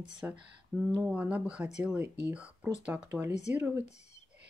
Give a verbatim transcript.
но она бы хотела их просто актуализировать